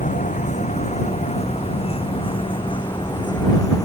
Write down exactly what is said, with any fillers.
(no speech)